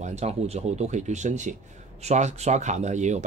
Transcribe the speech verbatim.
完账户之后都可以去申请，刷刷卡呢也有